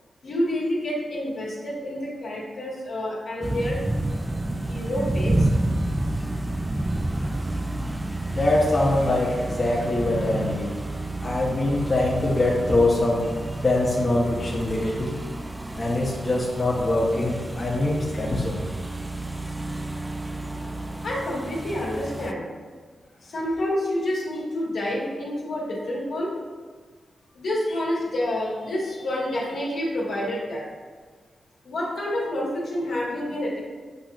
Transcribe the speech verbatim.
You really get invested in the characters uh, and their hero base. That sounds like exactly what I need. I've been trying to get through some dense non-fiction lately, and it's just not working. I need escapism. I completely understand. Sometimes you just need to dive into a different world. This one is the, this one definitely provided that. What kind of nonfiction have you been